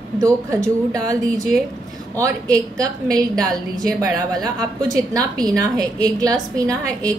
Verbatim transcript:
दो खजूर डाल दीजिए और एक कप मिल्क डाल दीजिए बड़ा वाला। आपको जितना पीना है, एक गिलास पीना है, एक